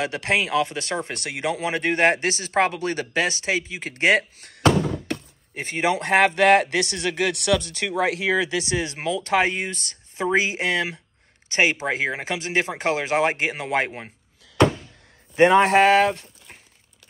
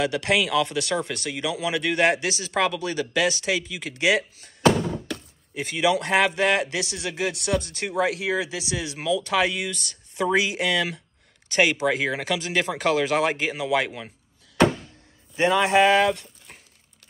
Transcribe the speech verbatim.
uh, the paint off of the surface. So you don't want to do that. This is probably the best tape you could get. If you don't have that, this is a good substitute right here. This is multi-use three M tape right here, and it comes in different colors. I like getting the white one. Then I have